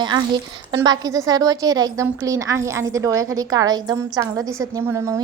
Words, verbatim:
आहे, पण बाकीचा सर्व चेहरा एकदम क्लीन आहे आणि ते डोळ्याखाली काळं एकदम चांगलं दिसत नाही, म्हणून मग